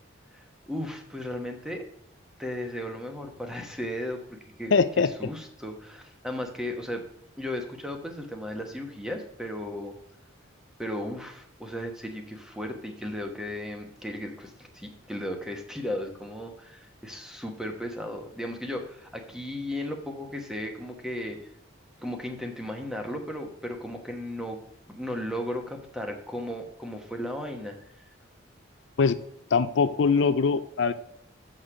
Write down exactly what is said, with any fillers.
Uf, pues realmente te deseo lo mejor para ese dedo, porque qué, qué susto. Además que, o sea, yo he escuchado pues el tema de las cirugías, pero, pero uf, o sea, en serio qué fuerte y que el dedo quede, que, el- pues, sí, que el dedo quede estirado, es como, es súper pesado. Digamos que yo, aquí en lo poco que sé, como que, como que intento imaginarlo, pero, pero como que no, no logro captar cómo, cómo fue la vaina. Pues tampoco logro